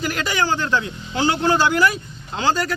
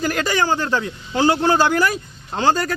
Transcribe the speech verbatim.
এটাই আমাদের দাবি, অন্য কোনো দাবি নাই আমাদেরকে।